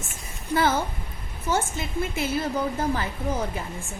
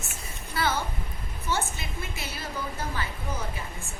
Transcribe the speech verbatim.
Now, first let me tell you about the microorganism.